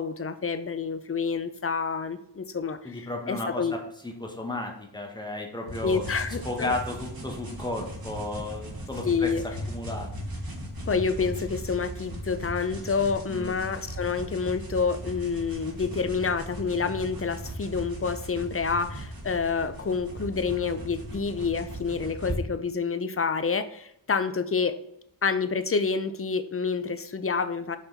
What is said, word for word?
Ho avuto la febbre, l'influenza, insomma Quindi proprio è una stato cosa un psicosomatica, cioè hai Sì, proprio esatto. sfogato tutto sul corpo, tutto lo stress Sì. accumulato. Poi io penso che somatizzo tanto, Mh. ma sono anche molto, mhmm, determinata, quindi la mente la sfido un po' sempre a, uhm, concludere i miei obiettivi e a finire le cose che ho bisogno di fare, tanto che anni precedenti mentre studiavo infa